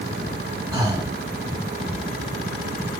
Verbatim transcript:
(no speech)